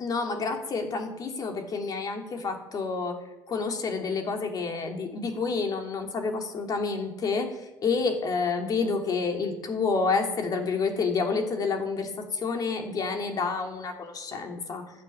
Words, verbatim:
No, ma grazie tantissimo perché mi hai anche fatto conoscere delle cose che di di cui non non sapevo assolutamente e, ehm, vedo che il tuo essere, tra virgolette, "il diavoletto della conversazione" viene da una conoscenza.